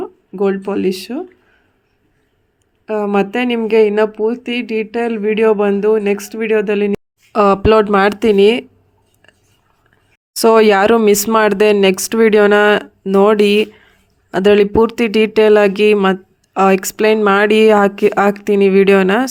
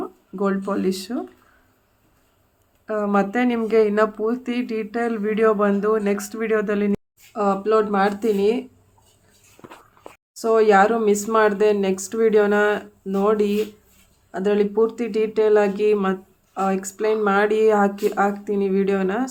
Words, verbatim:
Gold polish. ಮತ್ತು ನಿಮಗೆ ಇನ್ನು ಪೂರ್ತಿ ಡೀಟೇಲ್ ವಿಡಿಯೋ ಬಂದು ನೆಕ್ಸ್ಟ್ ವಿಡಿಯೋದಲ್ಲಿ ಅಪ್ಲೋಡ್ ಮಾಡ್ತೀನಿ. ಸೊ ಯಾರು ಮಿಸ್ ಮಾಡದೆ ನೆಕ್ಸ್ಟ್ ವಿಡಿಯೋನ ನೋಡಿ, ಅದರಲ್ಲಿ ಪೂರ್ತಿ ಡೀಟೇಲಾಗಿ ಮತ್ತು ಎಕ್ಸ್ಪ್ಲೈನ್ ಮಾಡಿ ಹಾಕಿ ಹಾಕ್ತೀನಿ ವಿಡಿಯೋನ.